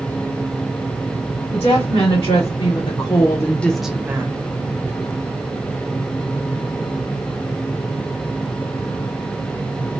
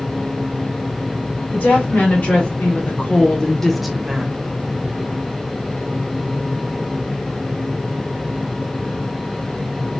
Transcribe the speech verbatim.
The deaf man addressed me with a cold and distant manner.